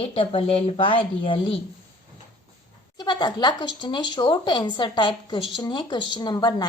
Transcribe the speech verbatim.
Double L Y really. इसके बाद अगला क्वेश्चन है शॉर्ट आंसर टाइप क्वेश्चन है, क्वेश्चन नंबर नाइन।